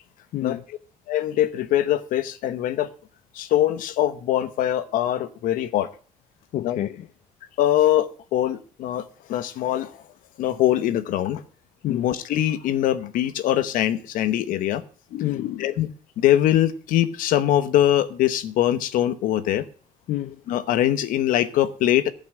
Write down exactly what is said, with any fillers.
Now, Hmm. every time they prepare the fish, and when the stones of bonfire are very hot, now Okay. a hole, now, a small now hole in the ground, Hmm. mostly in a beach or a sand sandy area. Hmm. Then they will keep some of the this burnt stone over there, Hmm. now arrange in like a plate